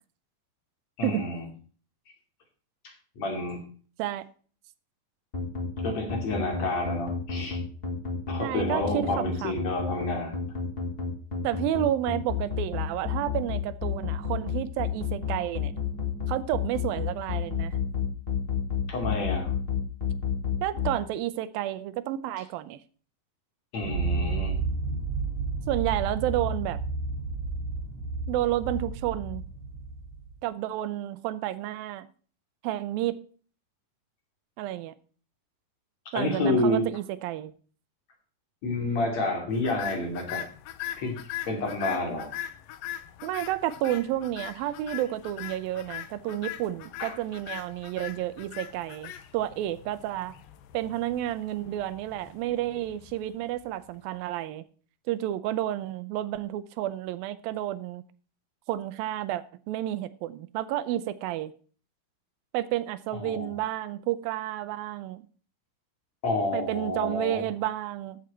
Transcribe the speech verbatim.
อืมมันใช่ก็เป็นแค่จินตนาการนะเนาะพอใช่ตื่นมาโลกก็คิดความเป็นจขริงก็ทำงานำๆแต่พี่รู้ไหมปกติแล้วอะถ้าเป็นในการ์ตูนอะคนที่จะอิเซไกเนี่ยเขาจบไม่สวยสักรายเลยนะทำไมอ่ะก็ก่อนจะอิเซไกคือก็ต้องตายก่อนเนี่ยอืมส่วนใหญ่แล้วจะโดนแบบโดนรถบรรทุกชนกับโดนคนแปลกหน้าแทงมีดอะไรเงี้ยหลังจากอันนี้คือนั้นเขาก็จะอิเซไก มาจากนิยายหรือมาจากที่เป็นตำนานเหรอไม่ก็การ์ตูนช่วงเนี้ยถ้าพี่ดูการ์ตูนเยอะๆนะการ์ตูนญี่ปุ่นก็จะมีแนวนี้เยอะๆอิเซไกตัวเอกก็จะเป็นพนักงานเงินเดือนนี่แหละไม่ได้ชีวิตไม่ได้สลักสำคัญอะไรจู่ๆก็โดนรถบรรทุกชนหรือไม่ก็โดนคนฆ่าแบบไม่มีเหตุผลแล้วก็อิเซไกไปเป็นอัศอ๋อวินบ้างผู้กล้าบ้างอ๋อไปเป็นจอมเวทบ้าง